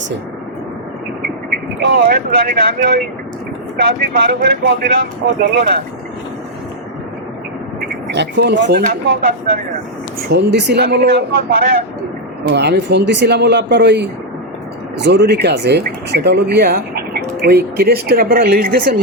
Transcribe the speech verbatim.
ও এত জানি না, আমি ওই কাজী বারো করে কল দিলাম, ও ধরলো না। এখন ফোন ফোন দিছিলাম হলো ও আমি ফোন দিছিলাম হলো আপনার ওই জরুরি কাজে, সেটা হলো গিয়া ওই ক্রেস্টের আপনারা লিস্ট দিয়েছেন।